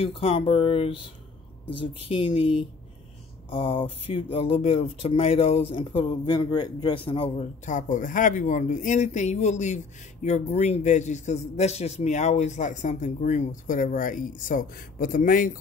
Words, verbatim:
cucumbers, zucchini, a few, a little bit of tomatoes, and put a vinaigrette dressing over the top of it. However you want to do anything, you will leave your green veggies, because that's just me. I always like something green with whatever I eat. So, but the main